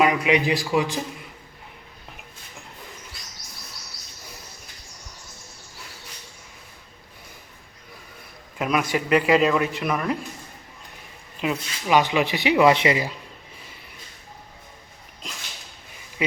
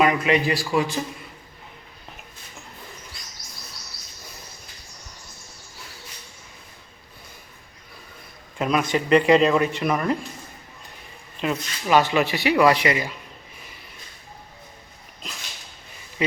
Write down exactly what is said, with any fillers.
Utilise చేసుకోవచ్చు. ఇక్కడ మనకు సెట్ బ్యాక్ ఏరియా కూడా ఇచ్చున్నారని. లాస్ట్లో వచ్చేసి వాష్ ఏరియా.